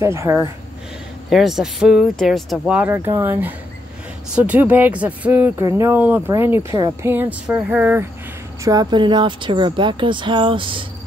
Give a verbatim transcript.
at her. There's the food. There's the water gone. So two bags of food, granola, brand new pair of pants for her. Dropping it off to Rebecca's house.